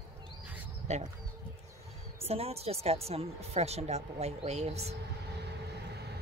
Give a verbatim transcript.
There. So now it's just got some freshened up white waves.